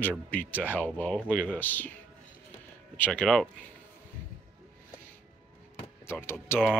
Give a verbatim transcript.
They're beat to hell, though. Look at this. Check it out. Dun, dun, dun.